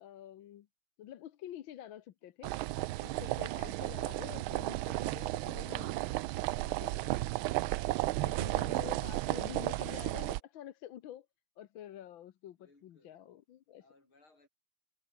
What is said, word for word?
अम, मतलब उसके नीचे ज़्यादा छुपते थे। फिर वो वीडियो लगाए और फिर वो सारे अ, जो साथ में भी होते थे वो अचानक से उठो और फिर अ, उसके ऊपर कूद बिल्कुल। जाओ, ऐसा। और बड़ा